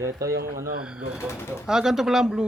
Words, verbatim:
Ito yung ano, blue poncho. Ah, ganito pala ang blue.